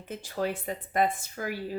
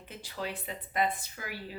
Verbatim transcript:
Make a choice that's best for you.